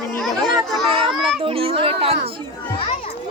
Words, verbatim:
নিয়ে যাবো। আমরা দড়ি ধরে টানছি।